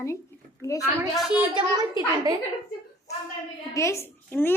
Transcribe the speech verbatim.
guys നമ്മുടെ ഷീജ എത്തിയിട്ടുണ്ട് guys ഇന്ന്